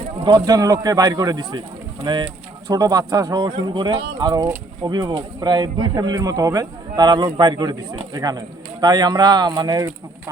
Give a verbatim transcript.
দশজন লোককে বাইর করে দিছে, মানে ছোট বাচ্চা সহ শুরু করে আরও অভিভাবক প্রায় দুই ফ্যামিলির মতো হবে, তারা লোক বাইর করে দিছে এখানে। তাই আমরা মানে